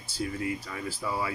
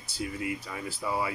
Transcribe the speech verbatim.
activity dinosaur